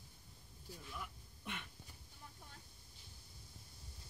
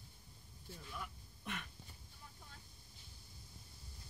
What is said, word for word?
Come on, come on.